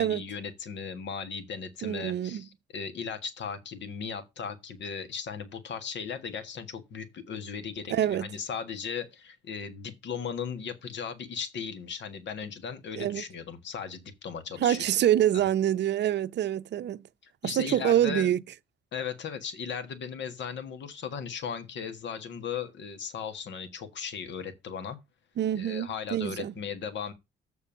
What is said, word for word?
Evet. yönetimi, mali denetimi, Hmm. e, ilaç takibi, miyat takibi, işte hani bu tarz şeyler de gerçekten çok büyük bir özveri gerektiriyor. Hani Evet. sadece e, diplomanın yapacağı bir iş değilmiş. Hani ben önceden öyle Evet. düşünüyordum. Sadece diploma çalışıyor Herkes öyle gibisinden. zannediyor. Evet, evet, evet. Aslında İşte çok ağır bir ileride yük. evet evet işte ileride benim eczanem olursa da hani şu anki eczacım da e, sağ olsun hani çok şey öğretti bana. Hı E, hı. Ne Hala da güzel. öğretmeye devam